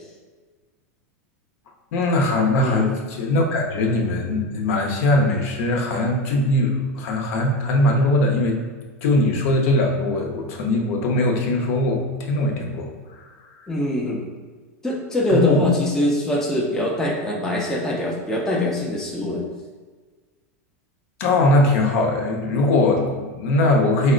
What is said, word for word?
嗯，那还那还不行，那感觉你们马来西亚的美食还就你还还还蛮多的，因为就你说的这两个我，我曾经我都没有听说过，听都没听过。嗯，这这个的话，其实算是比较代呃马来西亚代表比较代表性的食物了。哦，那挺好的。如果那我可以。